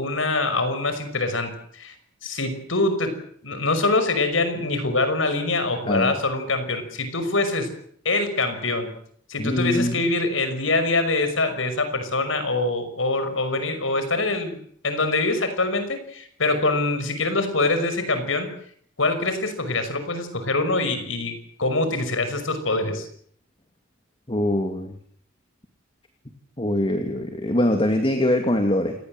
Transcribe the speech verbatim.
Una aún más interesante. Si tú te no solo sería ya ni jugar una línea o parar Ajá. solo un campeón. Si tú fueses el campeón, si tú tuvieses que Mm. vivir el día a día de esa de esa persona o o o venir o estar en el en donde vives actualmente, pero con, si quieres, los poderes de ese campeón, ¿cuál crees que escogerías? Solo puedes escoger uno y y, ¿cómo utilizarías estos poderes? Uy. Uy, uy, uy. Bueno, también tiene que ver con el lore.